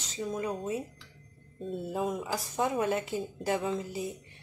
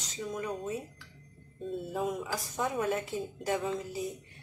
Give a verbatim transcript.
الملون اللون الاصفر، ولكن دابا ملي